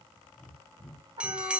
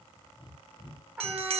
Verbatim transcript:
(no speech)